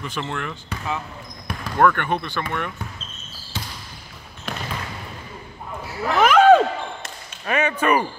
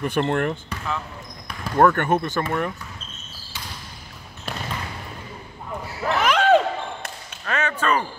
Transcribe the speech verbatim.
Somewhere else? Uh, Work and hooping somewhere else? Woo! And two.